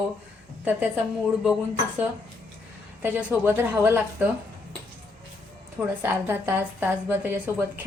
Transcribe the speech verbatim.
तर त्याचा मूड बघून तसं त्याच्यासोबत राहावं लागतं. थोडंसं अर्धा तास तासभर त्याच्यासोबत